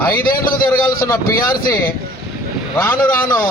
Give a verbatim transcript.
ఐదేళ్లకు జరగాల్సిన పిఆర్సీ రాను రాను